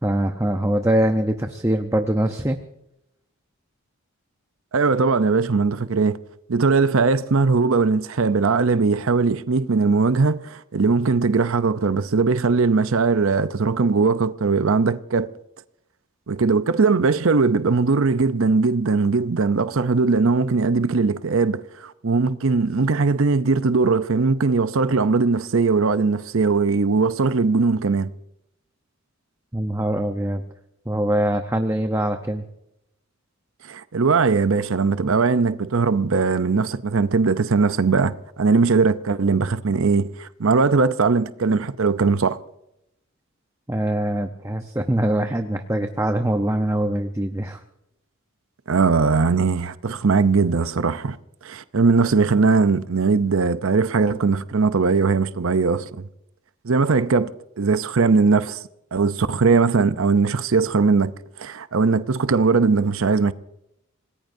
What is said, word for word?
فهو ده يعني ليه تفسير برضو نفسي. ايوه طبعا يا باشا، ما انت فاكر ايه؟ دي طريقه دفاعيه اسمها الهروب او الانسحاب. العقل بيحاول يحميك من المواجهه اللي ممكن تجرحك اكتر، بس ده بيخلي المشاعر آه، تتراكم جواك اكتر، ويبقى عندك كبت وكده. والكبت ده مبيبقاش حلو، بيبقى مضر جدا جدا جدا لاقصى الحدود، لانه ممكن يؤدي بيك للاكتئاب، وممكن ممكن حاجات تانية كتير تضرك، فاهم؟ ممكن يوصلك للامراض النفسيه والعقد النفسيه، وي- ويوصلك للجنون كمان. يا نهار أبيض. وهو الحل إيه بقى على كده؟ الوعي يا باشا، لما تبقى واعي انك بتهرب آه، من نفسك مثلا، تبدأ تسأل نفسك بقى: انا ليه مش قادر اتكلم؟ بخاف من ايه؟ ومع الوقت بقى تتعلم تتكلم حتى لو الكلام صعب. أه تحس إن الواحد محتاج يتعلم والله من أول وجديد. اه يعني اتفق معاك جدا الصراحة. علم النفس بيخلينا نعيد آه، تعريف حاجات كنا فاكرينها طبيعية وهي مش طبيعية اصلا. زي مثلا الكبت، زي السخرية من النفس، او السخرية مثلا، او ان شخص يسخر منك، او انك تسكت لمجرد انك مش عايز